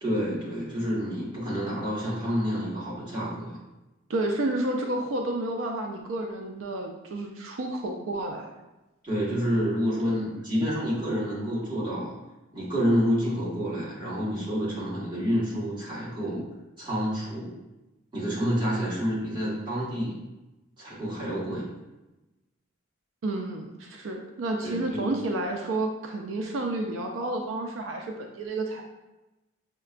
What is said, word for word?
对对，就是你不可能达到像他们那样一个好的价格。对，甚至说这个货都没有办法你个人的就是出口过来。对，就是如果说你即便说你个人能够做到，你个人能够进口过来，然后你所有的成本，你的运输、采购、仓储，你的成本加起来，甚至比在当地采购还要贵。嗯，是。那其实对对。总体来说，肯定胜率比较高的方式还是本地的一个采。